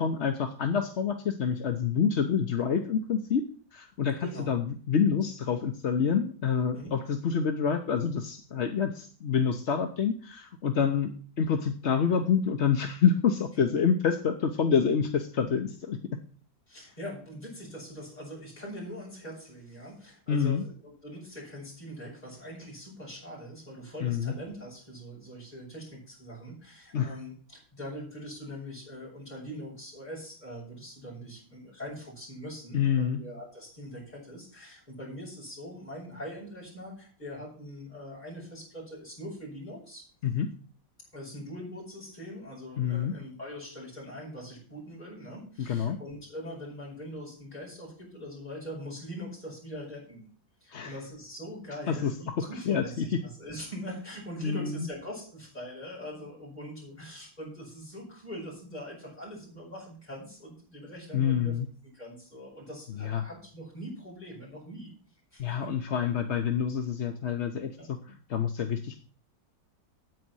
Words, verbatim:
von einfach anders formatierst, nämlich als bootable Drive im Prinzip. Und dann kannst genau. du da Windows drauf installieren, äh, okay. auf das bootable Drive, also das halt jetzt Windows Startup-Ding. Und dann im Prinzip darüber booten und dann Windows auf derselben Festplatte von derselben Festplatte installieren. Ja, und witzig, dass du das, also ich kann dir nur ans Herz legen, ja. Also mhm. du nutzt ja kein Steam Deck, was eigentlich super schade ist, weil du voll das mhm. Talent hast für so, solche Technik-Sachen. ähm, dann würdest du nämlich äh, unter Linux O S, äh, würdest du dann dich reinfuchsen müssen, mhm. wenn du ja das Steam Deck hättest. Und bei mir ist es so, mein High-End-Rechner, der hat ein, äh, eine Festplatte, ist nur für Linux. Mhm. Das ist ein Dual-Boot-System, also mhm. äh, im BIOS stelle ich dann ein, was ich booten will. Ne? Genau. Und immer wenn mein Windows einen Geist aufgibt oder so weiter, muss Linux das wieder retten. Und das ist so geil. Das ist auch kreativ. Das ist, ne? Und Linux ist ja kostenfrei, ne? Also Ubuntu. Und das ist so cool, dass du da einfach alles überwachen kannst und den Rechner mhm. wieder finden kannst. So. Und das ja. hat noch nie Probleme, noch nie. Ja, und vor allem bei, bei Windows ist es ja teilweise echt ja. so, da musst du ja richtig